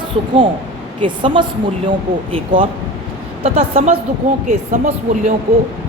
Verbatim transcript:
सुखों के समस्त मूल्यों को एक और तथा समस्त दुखों के समस्त मूल्यों को